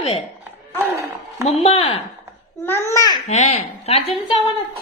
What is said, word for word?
मम्मा मम्मा হ্যাঁ কার জন্য চাওয়া